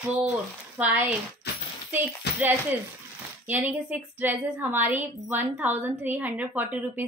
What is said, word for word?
four five six dresses, यानी कि six dresses हमारी one thousand three hundred forty rupees